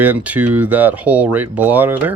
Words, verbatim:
into that hole right below there.